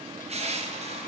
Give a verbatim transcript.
(no speech)